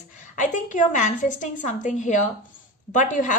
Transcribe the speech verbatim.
I think you're manifesting something here, but you have